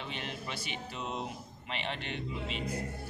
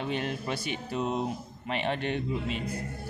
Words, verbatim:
I will proceed to my other group mates.